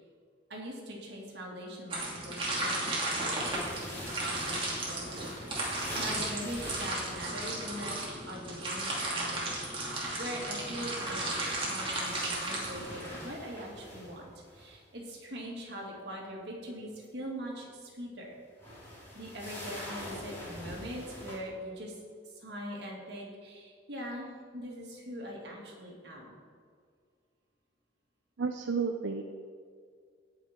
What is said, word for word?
I used to chase validation like and I reached that matters in that on the game where I feel what I actually want. It's strange how the quieter victories feel much sweeter. Do you ever get music moments where you just sigh and think, yeah, this is who I actually am? Absolutely.